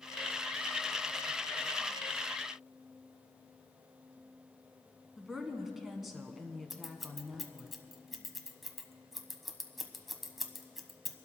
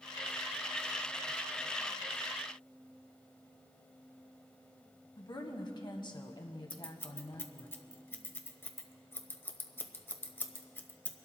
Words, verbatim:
The burning of Kanso and the attack on Annapolis.